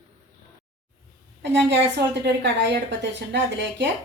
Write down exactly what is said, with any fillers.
അപ്പം ഞാൻ ഗ്യാസ് കൊടുത്തിട്ട് ഒരു കടായി അടുപ്പത്ത് വെച്ചിട്ടുണ്ട്. അതിലേക്ക്